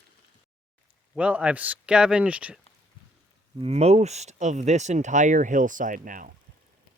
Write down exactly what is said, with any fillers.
Well, I've scavenged most of this entire hillside now.